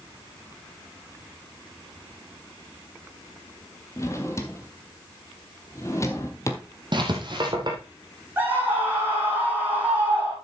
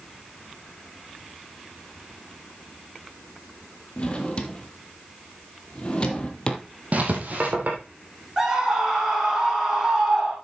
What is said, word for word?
(no speech)